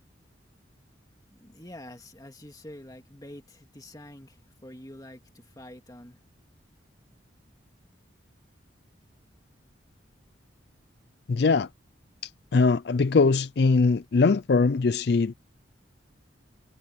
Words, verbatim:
Yeah, as, as you say, like bait designed for you like to fight on. Yeah, uh, because in long form you see